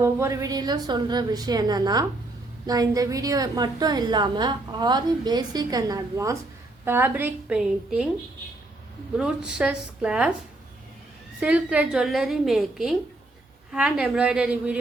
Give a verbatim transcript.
ஒவ்வொரு வீடியோவில் சொல்கிற விஷயம் என்னென்னா, நான் இந்த வீடியோ மட்டும் இல்லாமல் ஆறு பேசிக் and advance fabric painting, ப்ரூச்சஸ் class, silk thread jewellery making, hand embroidery video